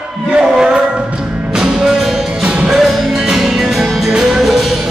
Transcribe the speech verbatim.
Your